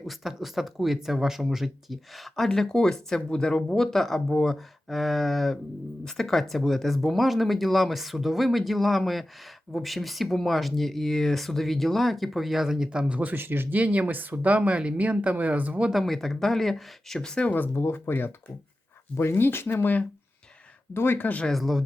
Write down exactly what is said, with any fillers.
устаткується в вашому житті. А для когось це буде робота, або е, стикатися будете з бумажними ділами, з судовими ділами. В общем, всі бумажні і судові діла, які пов'язані там з госучрежденнями, з судами, аліментами, розводами і так далі, щоб все у вас було в порядку. Больничними. Двойка жезлов.